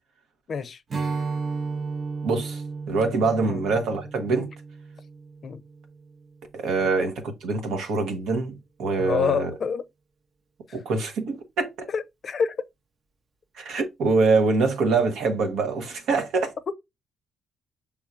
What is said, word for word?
ماشي. بص، دلوقتي بعد ما المراية طلعتك بنت، آه انت كنت بنت مشهورة جدا و... اه. وكنت و... والناس كلها بتحبك بقى وبتاع.